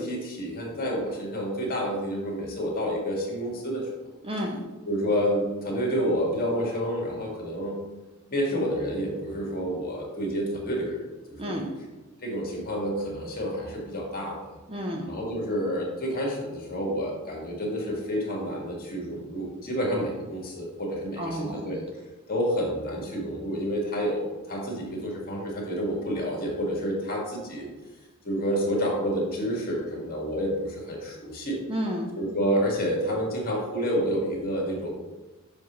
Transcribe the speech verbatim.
其体现在我身上最大的问题就是每次我到一个新公司的时候，嗯。比如说团队对我比较陌生，然后可能面试我的人也不是说我对接团队里的人，就是这种情况的可能性还是比较大的。嗯。然后就是最开始的时候，我感觉真的是非常难的去融入，基本上每个公司或者是每个新团队都很难去融入，因为他有他自己一个做事方式，他觉得我不了解，或者是他自己就是说所掌握的知识什么的，我也不是很熟悉。嗯。就是说，而且他们经常忽略我有一个那种